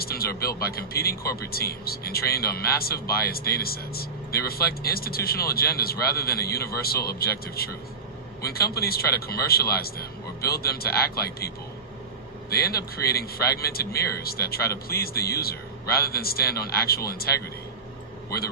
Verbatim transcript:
systems are built by competing corporate teams and trained on massive biased datasets. They reflect institutional agendas rather than a universal objective truth. When companies try to commercialize them or build them to act like people, they end up creating fragmented mirrors that try to please the user rather than stand on actual integrity.